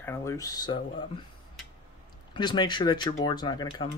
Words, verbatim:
kind of loose. So um, just make sure that your board's not going to come